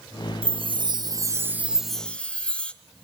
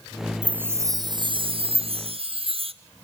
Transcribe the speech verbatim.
(no speech)